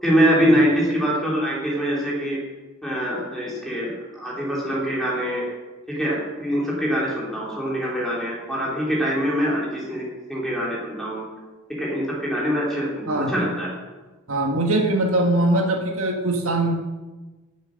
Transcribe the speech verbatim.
मैं अभी नाइन्टीज की बात करूँ तो नाइन्टीज में जैसे कि अ, इसके आतिफ असलम के गाने, ठीक है, इन सब के गाने सुनता हूँ, सोनू निगम के गाने। और अभी के टाइम में मैं अरिजीत सिंह सिंह के गाने सुनता हूँ। ठीक है, इन सब के गाने मैं अच्छे से सुनता हूँ, अच्छा हाँ लगता है। हाँ, मुझे भी मतलब मोहम्मद रफ़ी के कुछ सॉन्ग